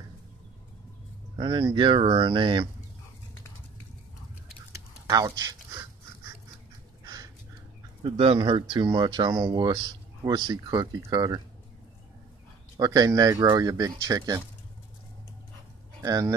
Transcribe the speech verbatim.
I didn't give her a name. Ouch. It doesn't hurt too much. I'm a wuss. Wussy cookie cutter. Okay, Negro, you big chicken. And